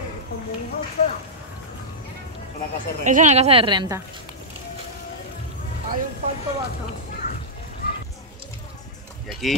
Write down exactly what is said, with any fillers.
Como un hotel. Una casa de renta. Es una casa de renta. Hay un cuarto bacán. Y aquí